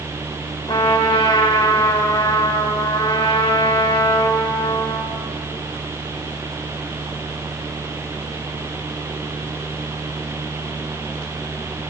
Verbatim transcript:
(no speech)